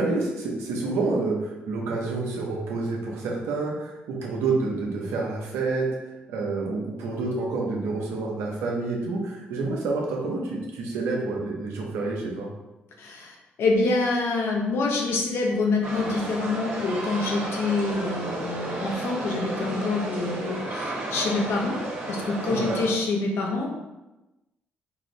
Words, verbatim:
Oui, c'est c'est souvent, heu, l'occasion de se reposer pour certains ou pour d'autres de de de faire la fête, heu, ou ou pour d'autres encore de de recevoir de la famille et tout. J'aimerais savoir toi comment tu tu célèbres les les jours fériés chez toi? Eh bien, moi, je les célèbre maintenant différemment que quand j'étais, heu, enfant, que j'habitais encore, heu, chez mes parents. Parce que quand j'étais Ouais. chez mes parents